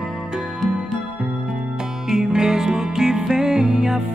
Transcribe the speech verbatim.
E mesmo que venha